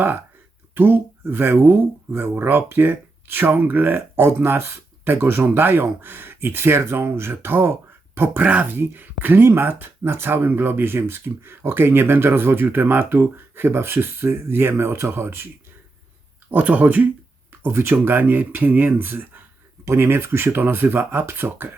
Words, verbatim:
A tu w E U, w Europie ciągle od nas tego żądają i twierdzą, że to poprawi klimat na całym globie ziemskim. Okej, nie będę rozwodził tematu, chyba wszyscy wiemy, o co chodzi. O co chodzi? O wyciąganie pieniędzy. Po niemiecku się to nazywa Abzocke.